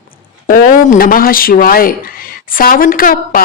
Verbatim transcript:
ओम नमः शिवाय. सावन का